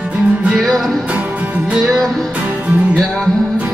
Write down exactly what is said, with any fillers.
Yeah, yeah, yeah.